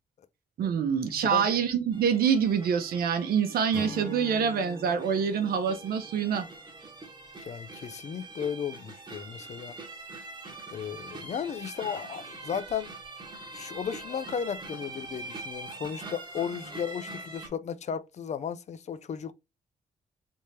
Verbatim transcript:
Hımm, Biraz şairin dediği gibi diyorsun yani, insan yaşadığı yere benzer, o yerin havasına, suyuna. Yani kesinlikle öyle olduğunu düşünüyorum. Mesela e, yani işte o zaten şu, o da şundan kaynaklanıyordur diye düşünüyorum. Sonuçta o rüzgar o şekilde suratına çarptığı zaman sen işte o çocuk